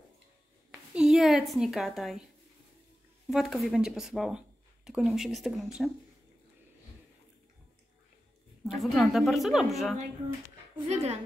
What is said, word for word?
Jedz, nie gadaj. Władkowi będzie pasowało. Tylko nie musi wystygnąć, nie? No, wygląda bardzo dobrze. Wygląda.